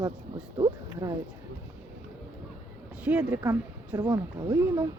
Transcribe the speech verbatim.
Ось тут грають щедрика, червону калину.